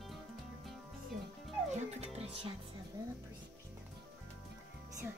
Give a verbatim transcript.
Все, я буду прощаться, а Белла пусть спит. Все,